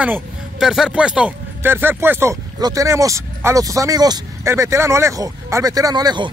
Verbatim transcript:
Tercer puesto, tercer puesto, lo tenemos a los amigos, el veterano Alejo, al veterano Alejo.